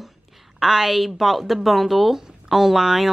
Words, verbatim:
I bought the bundle online